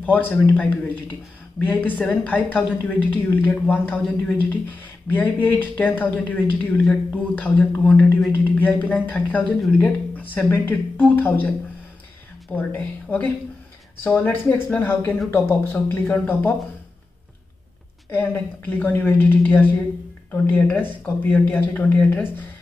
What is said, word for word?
for seventy-five U S D T. V I P seven five thousand U S D T, you will get one thousand U S D T. V I P eight ten thousand U S D T, you will get two thousand two hundred U S D T. V I P nine thirty thousand, you will get seventy-two thousand per day. Okay, so let's me explain how can you top up. So click on top up and click on U S D T T R C twenty address, copy your T R C twenty address,